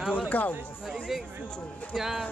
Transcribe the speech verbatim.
Doe een kou. Ja.